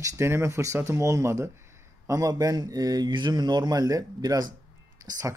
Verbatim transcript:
Hiç deneme fırsatım olmadı. Ama ben e, yüzümü normalde biraz sakın